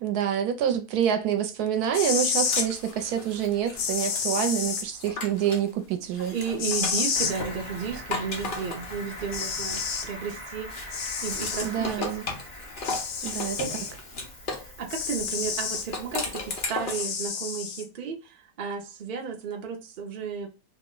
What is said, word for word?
Да, это тоже приятные воспоминания. Но щас, конечно, кассет уже нет, это не актуально. Мне кажется, их нигде и не купить уже. И и диски, да, и даже диски уже не везде не везде можно приобрести и и Да, прослушать. да, это так. А как ты, например, а вот тебе помогают вот эти старые знакомые хиты, а, связываться, наоборот, с уже